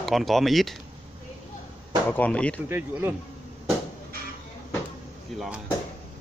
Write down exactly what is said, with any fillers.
Còn có mà ít. Có con mà ít. Luôn. Thì lá.